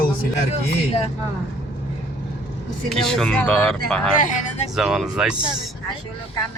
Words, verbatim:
কি সুন্দর পাহাড় যাওয়া যাইছে।